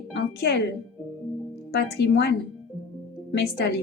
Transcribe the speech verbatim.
En quel patrimoine m'installer?